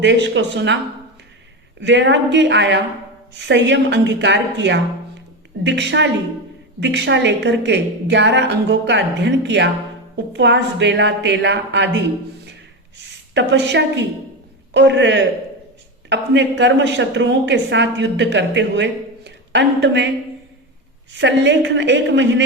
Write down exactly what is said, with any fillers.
देश को सुना, वैराग्य आया, संयम अंगीकार किया, दीक्षा ली, दीक्षा लेकर के ग्यारह अंगों का अध्ययन किया, उपवास, बेला, तेला आदि तपस्या की और अपने कर्म शत्रुओं के साथ युद्ध करते हुए अंत में सल्लेखन एक महीने